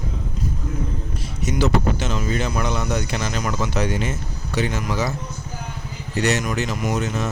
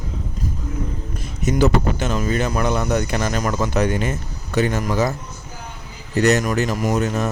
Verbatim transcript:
ಹಿಂದೊಬ್ಬ ಕೂತೆ ನಾನು ವೀಡಿಯೋ ಮಾಡಲ್ಲ ಅಂದ, ಅದಕ್ಕೆ ನಾನೇ ಮಾಡ್ಕೊತಾ ಇದ್ದೀನಿ. ಕರಿ ನನ್ನ ಮಗ. ಇದೇ ನೋಡಿ ನಮ್ಮ ಊರಿನ